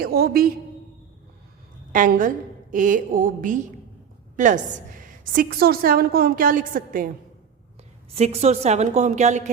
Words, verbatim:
O B, angle A O B plus six और seven को हम क्या लिख सकते हैं, सिक्स और सेवन को हम क्या लिखें,